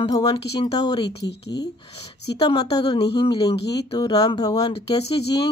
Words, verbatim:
भगवान की चिंता हो रही थी कि सीता माता अगर नहीं मिलेंगी तो राम भगवान कैसे जिएंगे।